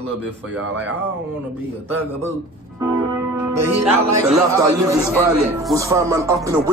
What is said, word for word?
A little bit for y'all. Like, I don't want to be a thugaboo. But he not like the laughter I live is violent. Was found man up in a